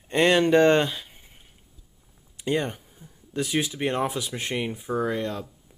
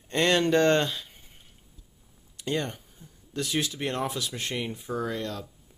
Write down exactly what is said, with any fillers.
And, uh, yeah, this used to be an office machine for a uh,